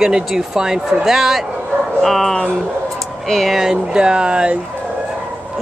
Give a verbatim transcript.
Going to do fine for that, um, and uh,